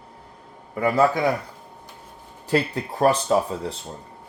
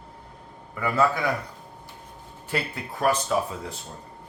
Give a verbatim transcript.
But I'm not going to take the crust off of this one.